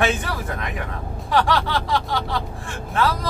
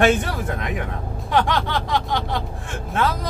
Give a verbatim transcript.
大丈夫じゃないよな。なんも